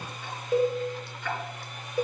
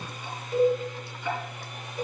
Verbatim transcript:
(no speech)